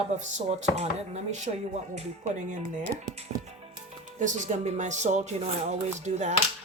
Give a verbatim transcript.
of salt on it. And let me show you what we'll be putting in there. This is going to be my salt. You know, I always do that.